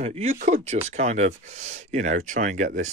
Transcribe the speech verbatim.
You could just kind of, you know, try and get this